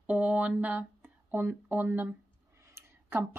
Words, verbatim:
on, on, on